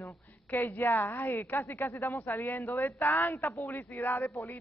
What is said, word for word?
que ya, ay, casi casi estamos saliendo de tanta publicidad de política.